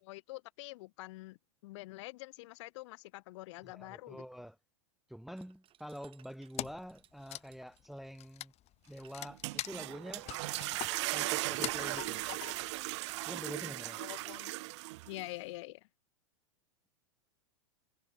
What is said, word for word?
Oh itu tapi bukan band legend sih, maksudnya itu masih kategori agak ya, baru gitu. Cuman kalau bagi gua uh, kayak Slank, Dewa itu lagunya gitu. Lu begitu enggak? Iya iya iya iya.